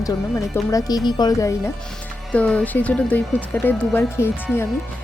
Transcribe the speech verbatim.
জন্য, মানে তোমরা কে কী করো জানি না। তো সেই জন্য দই ফুচকাটা দুবার খেয়েছি আমি।